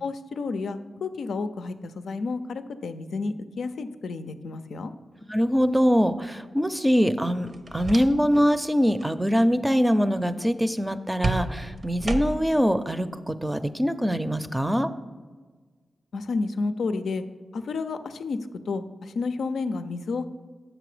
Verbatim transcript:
ースチロールや空気が多く入った素材も軽くて水に浮きやすい作りにできますよ。なるほど。もし、あアメンボの足に油みたいなものがついてしまったら、水の上を歩くことはできなくなりますか？まさにその通りで、油が足につくと足の表面が水を